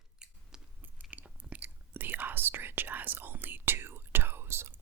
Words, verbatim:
The ostrich has only two toes.